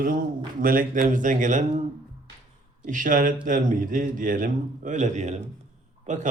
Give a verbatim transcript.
Meleklerimizden gelen işaretler miydi diyelim, öyle diyelim. Bakalım.